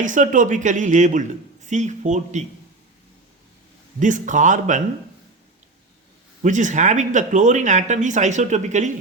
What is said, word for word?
isotopically labeled C forty. This carbon which is having the chlorine atom is isotopically